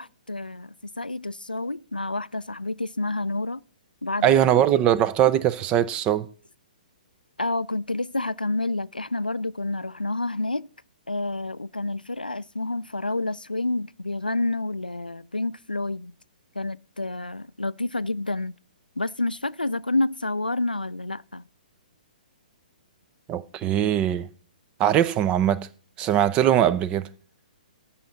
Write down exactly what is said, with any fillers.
رحت في ساقية الصاوي مع واحدة صاحبتي اسمها نورة. ايوه، انا بعدها برضو اللي رحتها دي كانت في ساقية الصاوي. اه كنت لسه هكمل لك، احنا برضو كنا رحناها هناك. آه وكان الفرقة اسمهم فراولة سوينج بيغنوا لبينك فلويد. كانت آه لطيفة جدا، بس مش فاكرة اذا كنا اتصورنا ولا لأ. اوكي، عارفهم عامة، سمعت لهم قبل كده.